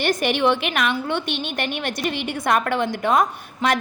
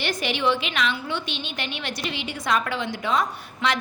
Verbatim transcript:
சரி ஓகே, நாங்களும் தீனி தண்ணி வச்சுட்டு வீட்டுக்கு சாப்பிட வந்துட்டோம். மத்